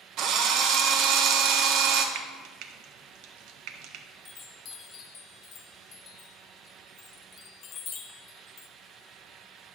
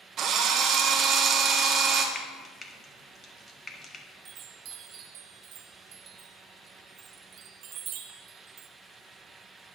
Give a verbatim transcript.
(no speech)